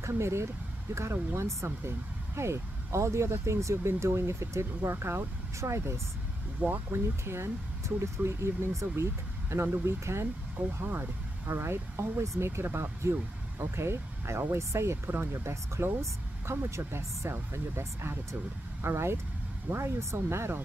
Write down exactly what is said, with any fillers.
committed, you gotta want something. Hey, all the other things you've been doing, if it didn't work out, try this. Walk when you can, two to three evenings a week, and on the weekend, go hard, all right? Always make it about you, okay? I always say it, put on your best clothes, come with your best self and your best attitude, all right? Why are you so mad all